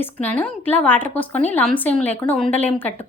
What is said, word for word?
తీసుకున్నాను. ఇట్లా వాటర్ పోసుకొని లమ్స్ ఏం లేకుండా ఉండలేం కట్టు